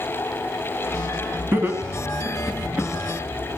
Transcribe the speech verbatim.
(no speech)